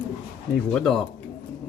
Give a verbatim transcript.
นี่หัวดอก